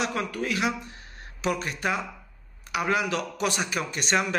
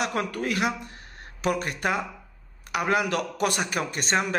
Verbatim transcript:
con tu hija porque está hablando cosas que aunque sean